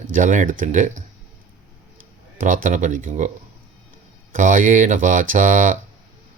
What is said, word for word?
ஜலம் எடுத்துட்டு பிரார்த்தனை பண்ணிக்கோங்க. காயேன வாச்சா